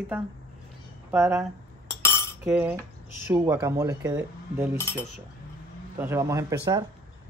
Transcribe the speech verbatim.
para que su guacamole quede delicioso. Entonces vamos a empezar